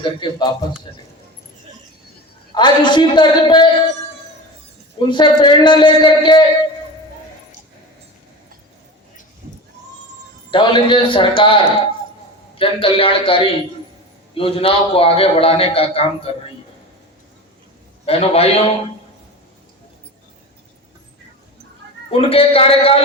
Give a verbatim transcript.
करके वापस चले। आज उसी तर्ज पे उनसे प्रेरणा लेकर के डबल इंजन सरकार जन कल्याणकारी योजनाओं को आगे बढ़ाने का काम कर रही है। बहनों भाइयों, उनके कार्यकाल